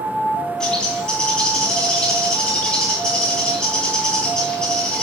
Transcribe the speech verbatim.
(no speech)